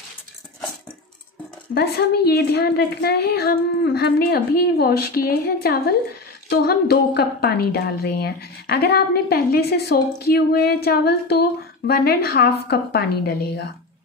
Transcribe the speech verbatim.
बस हमें ये ध्यान रखना है, हम हमने अभी वॉश किए हैं चावल, तो हम दो कप पानी डाल रहे हैं। अगर आपने पहले से सोक किए हुए हैं चावल तो वन एंड हाफ कप पानी डलेगा।